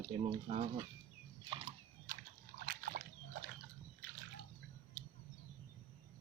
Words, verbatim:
เจ็ดโมงเช้าครับ